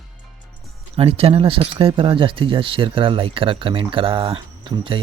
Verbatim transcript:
आणि चॅनलला सबस्क्राईब करा, जास्तीत जास्त शेअर करा, लाईक करा, कमेंट करा. तुमच्या